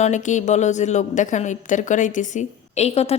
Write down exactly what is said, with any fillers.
অনেকেই বলো যে লোক দেখানো ইফতার করাইতেছি, এই কথা